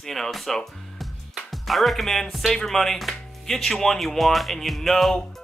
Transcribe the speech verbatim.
you know, so I recommend save your money, get you one you want, and you know